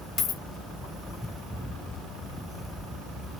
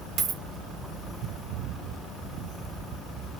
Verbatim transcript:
(no speech)